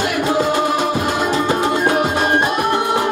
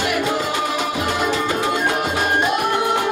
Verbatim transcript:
(no speech)